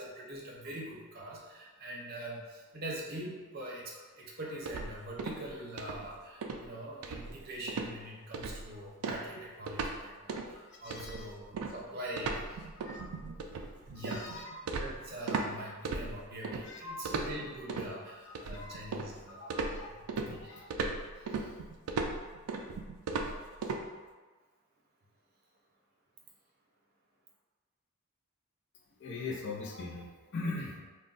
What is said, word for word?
produced a very good cars, and uh, it has deep uh, ex- expertise and uh, vertical uh, you know integration when it comes to battery technology, and also supply. Yeah, that's uh, my opinion on B M W. It's a very good uh, uh, Chinese. Uh, Yes, obviously.